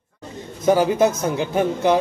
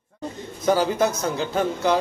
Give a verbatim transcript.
sir, अभी तक संगठन का